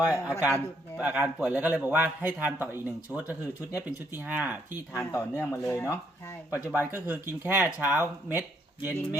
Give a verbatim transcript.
อาการอาการป่วยแล้วก็เลยบอกว่าให้ทานต่ออีกหนึ่งชุดก็คือชุดนี้เป็นชุดที่ห้าที่ทานต่อเนื่องมาเลยเนาะปัจจุบันก็คือกินแค่เช้าเม็ดเย็นเม็ด